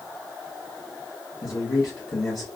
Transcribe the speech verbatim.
As we reached the next